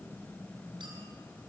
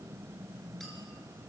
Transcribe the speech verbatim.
(no speech)